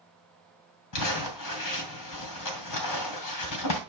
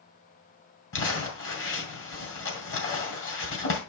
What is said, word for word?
(no speech)